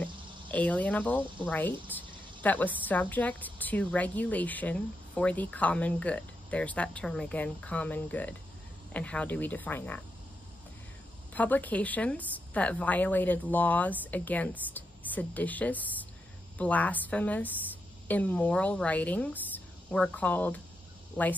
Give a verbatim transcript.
alienable right that was subject to regulation for the common good. There's that term again, common good. And how do we define that? Publications that violated laws against seditious, blasphemous, immoral writings were called licentious.